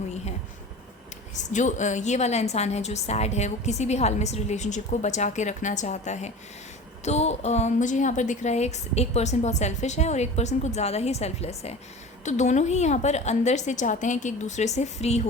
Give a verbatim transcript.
हुई हैं। जो ये वाला इंसान है जो सैड है, वो किसी भी हाल में इस रिलेशनशिप को बचा के रखना चाहता है। तो uh, मुझे यहाँ पर दिख रहा है एक एक पर्सन बहुत सेल्फिश है और एक पर्सन कुछ ज़्यादा ही सेल्फलेस है। तो दोनों ही यहाँ पर अंदर से चाहते हैं कि एक दूसरे से फ्री हो